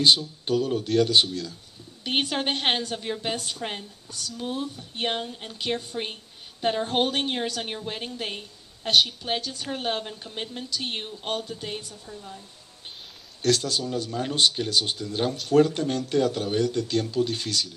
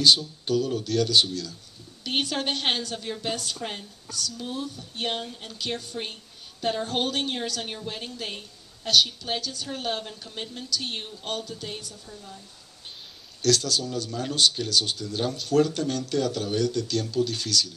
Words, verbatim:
hizo todos los días de su vida. These are the hands of your best friend, smooth, young, and carefree, that are holding yours on your wedding day, as she pledges her love and commitment to you all the days of her life. Estas son las manos que le sostendrán fuertemente a través de tiempos difíciles.